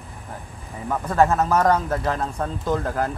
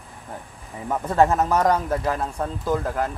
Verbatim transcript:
Ay, mapasa daghan ang marang, daghan ang santol, daghan